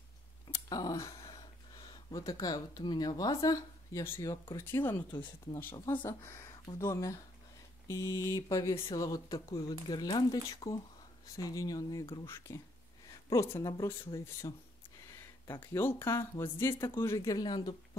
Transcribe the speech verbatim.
А, вот такая вот у меня ваза. Я же ее обкрутила, ну то есть это наша ваза в доме. И повесила вот такую вот гирляндочку, соединенные игрушки. Просто набросила и все. Так, елка. Вот здесь такую же гирлянду